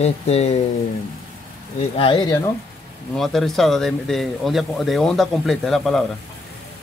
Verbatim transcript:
este, eh, aérea, ¿no? No aterrizada, de, de, onda, de onda completa es la palabra.